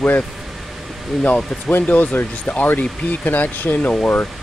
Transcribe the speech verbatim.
with, you know, if it's Windows or just the R D P connection, or